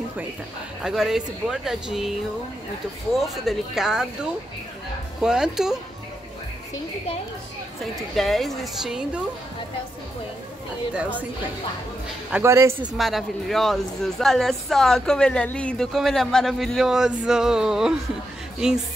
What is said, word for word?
cinquenta. Agora esse bordadinho, muito fofo, delicado. Quanto? cento e dez. cento e dez vestindo? Até os cinquenta. Até os cinquenta. Agora esses maravilhosos. Olha só como ele é lindo, como ele é maravilhoso. Em